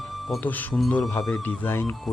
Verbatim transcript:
কত সুন্দরভাবে ডিজাইন